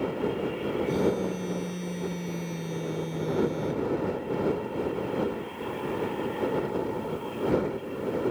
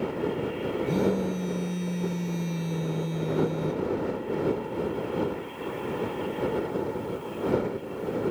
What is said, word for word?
(no speech)